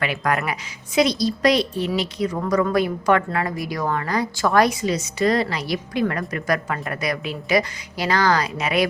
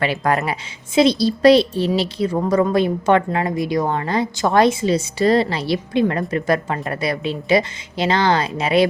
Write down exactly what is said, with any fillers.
பண்ணி பாருங்கள். சரி, இப்போ இன்றைக்கி ரொம்ப ரொம்ப இம்பார்ட்டண்டான வீடியோவான சாய்ஸ் லிஸ்ட்டு நான் எப்படி மேடம் ப்ரிப்பேர் பண்ணுறது அப்படின்ட்டு. ஏன்னா நிறைய